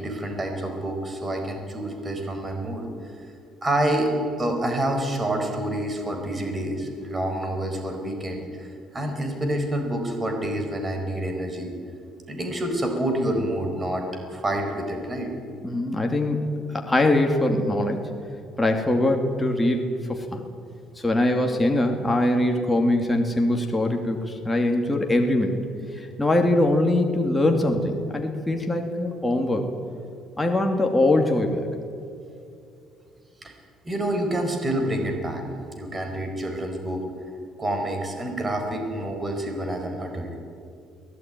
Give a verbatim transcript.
different types of books so I can choose based on my mood. I uh, I have short stories for busy days, long novels for weekend, and inspirational books for days when I need energy. Reading should support your mood, not fight with it, right? Mm, I think uh, I read for knowledge, but I forgot to read for fun. So when I was younger, I read comics and simple storybooks, and I enjoyed every minute. Now I read only to learn something, and it feels like uh, homework. I want the old joy back. You know, you can still bring it back. You can read children's book, comics, and graphic novels even as an adult.